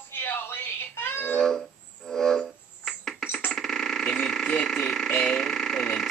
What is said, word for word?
If you get the A and then